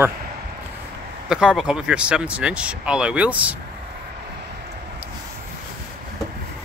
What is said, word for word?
The car will come with your seventeen inch alloy wheels.